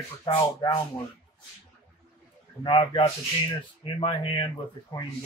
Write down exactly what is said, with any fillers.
paper towel downward. And now I've got the penis in my hand with the queen.